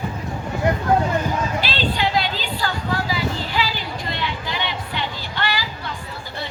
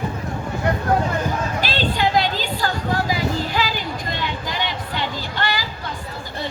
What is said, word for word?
Ey səvəri, saxmal dəni, hər il göyər, qərəb səni, ayaq basdın